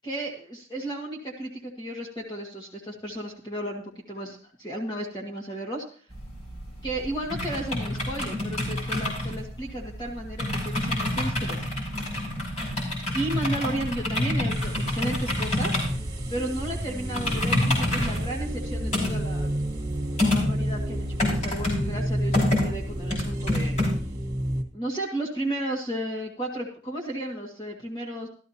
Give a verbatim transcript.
que es, es la única crítica que yo respeto de, estos, de estas personas que te voy a hablar un poquito más, si alguna vez te animas a verlos, que igual no te ves en el spoiler, pero te, te, la, te la explicas de tal manera que te dicen no tienes que ver. Y Mandalorian yo también he hecho excelentes cosas, pero no la he terminado de ver, que es la gran excepción de toda la, la humanidad que han hecho con Star Wars, y gracias a Dios yo me quedé con el asunto de, no sé, los primeros eh, cuatro, ¿cómo serían los eh, primeros